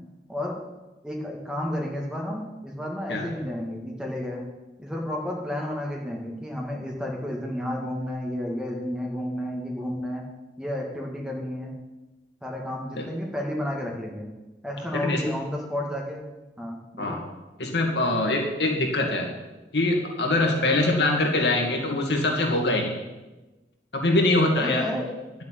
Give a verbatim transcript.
और एक काम करेंगे इस बार हम, इस बार ना क्या? ऐसे नहीं जाएंगे कि चले गए। इस बार प्रॉपर प्लान बना के जाएंगे कि हमें इस तारीख को इस दिन यहाँ घूमना है, ये ये इस दिन यहाँ घूमना है, ये घूमना है, ये एक्टिविटी करनी है। सारे काम जितने भी पहले ही बना के रख लेंगे। ऐसा ना लेकिन हो इस कि ऑन द स्पॉट जाके। हाँ बोलो। हाँ, इसमें अ, एक एक दिक्कत है कि अगर पहले से प्लान करके जाएंगे तो उस हिसाब से होगा ही नहीं, कभी भी नहीं होता नहीं यार। है।